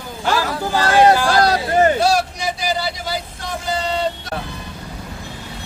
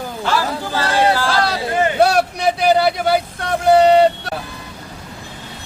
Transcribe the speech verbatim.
हम तुम्हारे साथ हैं। लोक नेते राजूभाई साबळे